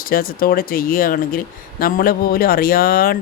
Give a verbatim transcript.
വിശ്വാസത്തോടെ ചെയ്യുകയാണെങ്കിൽ നമ്മൾ പോലും അറിയാണ്ട്